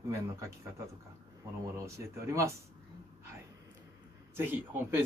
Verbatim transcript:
譜面の書き方とかもろもろ教えております。はい、ぜひホームページ